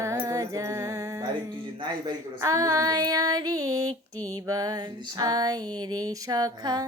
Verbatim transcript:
আয় আর একটি বার আয় রে সখা।